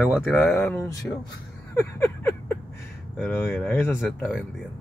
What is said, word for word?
Me voy a tirar el anuncio. Pero mira, eso se está vendiendo.